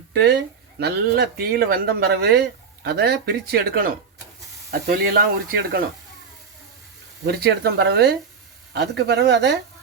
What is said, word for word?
விட்டு நல்லா தீயில வெந்த பிறகு அதை பிரித்து எடுக்கணும். அது தொலியெல்லாம் உரித்து எடுக்கணும். உரித்து எடுத்த பிறகு அதுக்கு பிறகு அதை